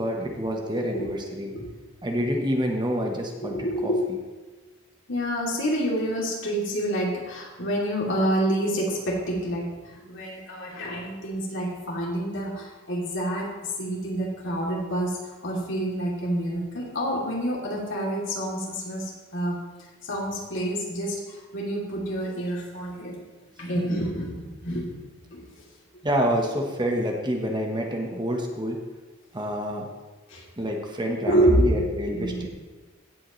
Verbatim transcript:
But it was their anniversary. I didn't even know I just wanted coffee. Yeah, see the universe treats you like when you uh, least expect it, like when uh, tiny things like finding the exact seat in the crowded bus or feeling like a miracle, or when you uh, the favorite songs is, uh, songs plays just when you put your earphone in. in. Yeah, I also felt lucky when I met an old school uh, like friend randomly at railway station.